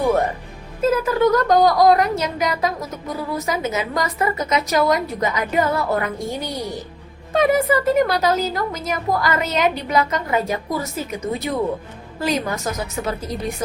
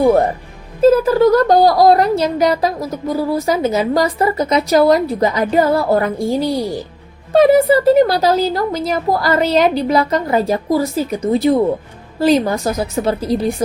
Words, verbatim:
Tidak terduga bahwa orang yang datang untuk berurusan dengan master kekacauan juga adalah orang ini. Pada saat ini mata Linong menyapu area di belakang Raja Kursi ketujuh. Lima sosok seperti iblis